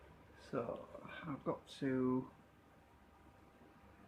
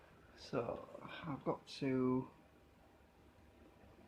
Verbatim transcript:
So I've got to